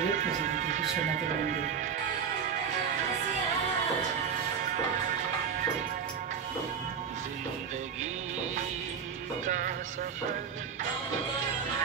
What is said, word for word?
Pues que suena tremendo. जिंदगी का सफर